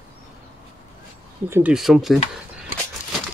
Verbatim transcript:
We can do something.